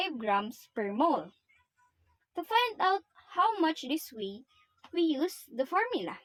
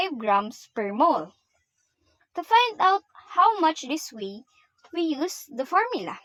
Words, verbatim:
five grams per mole. To find out how much this weighs, we use the formula.